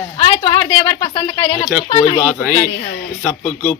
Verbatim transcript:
आए तो हर देवर पसंद करे ना। अच्छा कोई बात नहीं, सब